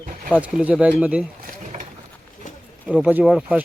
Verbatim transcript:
पाच किलोच्या बॅगमध्ये रोपाची वाढ फास्ट